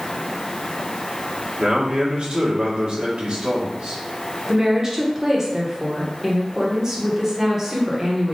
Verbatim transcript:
Now he understood about those empty stalls. The marriage took place, therefore, in accordance with this now superannuated